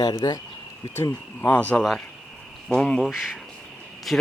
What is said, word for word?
Yerde bütün mağazalar bomboş.